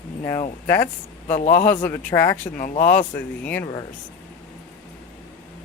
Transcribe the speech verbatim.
You know, that's the laws of attraction, the laws of the universe.